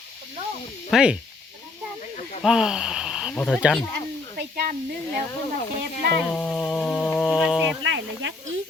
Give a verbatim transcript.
ไผ่อ๋อพอเธอจันไปจันนึงแล้วคนมาเซฟไล่มาเซฟไล่เลยยักอีก